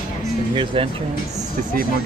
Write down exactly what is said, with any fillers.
So here's the entrance to see more